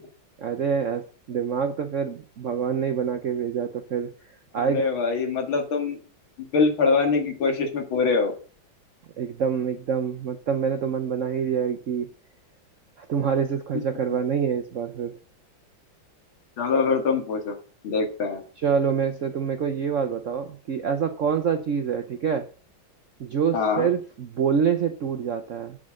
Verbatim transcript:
अरे यार, दिमाग तो फिर भगवान ने ही बना के भेजा, तो फिर आएगा। अरे भाई मतलब तुम बिल फड़वाने की कोशिश में पूरे हो। एकदम एकदम, मतलब मैंने तो मन बना ही लिया है कि तुम्हारे से खर्चा करवाना ही है इस बार फिर। चलो फिर तुम पूछो, देखते हैं। चलो मेरे से तुम मेरे को ये बात बताओ कि ऐसा कौन सा चीज़ है, ठीक है, जो हाँ। सिर्फ बोलने से टूट जाता है।